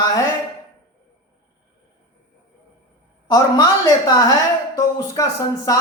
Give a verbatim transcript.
है और मान लेता है तो उसका संसार